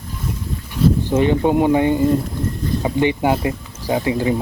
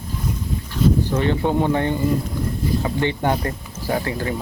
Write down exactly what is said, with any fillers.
So yun po muna yung update natin sa ating dream